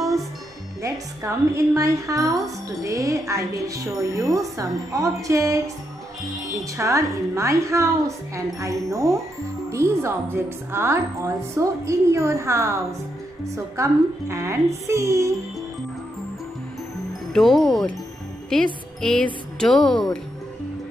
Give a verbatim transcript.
Let's come in my house. Today I will show you some objects which are in my house, and I know these objects are also in your house. So come and see. Door. This is door.